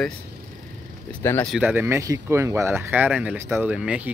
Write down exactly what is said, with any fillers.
Está en la Ciudad de México, en Guadalajara, en el Estado de México.